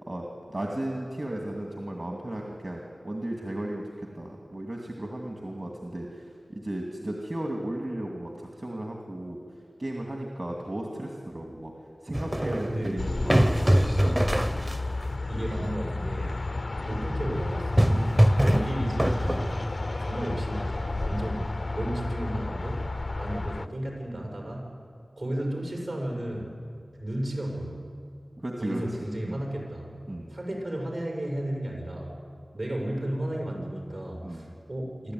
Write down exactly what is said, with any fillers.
어, 낮은 티어에서는 정말 마음 편하게 그냥 원딜 잘 걸리면 좋겠다 뭐 이런 식으로 하면 좋은 것 같은데, 이제 진짜 티어를 올리려고 막 작정을 하고 게임을 하니까 더 스트레스더라고. 막 생각해야 되는데 이게 맞는 것 같은데 컴퓨터로 원딜이 진짜 정말 열심히 하죠. 완전 너무 집중하는 거 같고, 나는 그래서 띵가띵가 하다가 거기서 좀 실수하면은 눈치가 보여. 그렇지, 그래서 굉장히 화났겠다. 음. 상대편을 화내게 해야 되는 게 아니라 내가 우리 편을 화나게 만드니까 음. 어?